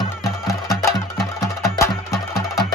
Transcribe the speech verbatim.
(no speech)